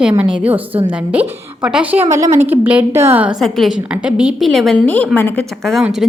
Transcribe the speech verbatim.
Potassium అనేది వస్తుందండి. Potassium వల్ల మనకి బ్లడ్ సర్క్యులేషన్ అంటే బీపీ లెవెల్ని మనకి చక్కగా ఉంచడం